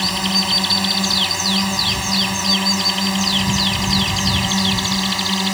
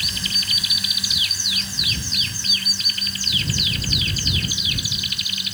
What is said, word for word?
(no speech)